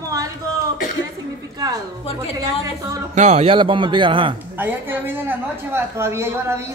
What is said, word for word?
Algo que tiene significado. Porque, porque ya que todos los... No, ya les vamos a explicar, ajá. Ayer que yo vine en la noche, va, todavía yo la vi.